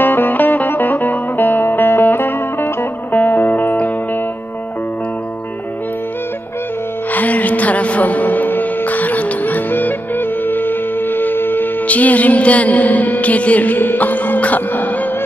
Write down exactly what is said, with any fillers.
Her tarafım kara duman, ciğerimden gelir al kan.